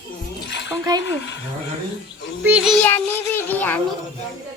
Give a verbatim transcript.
कौन खाइबू? बिरयानी बिरयानी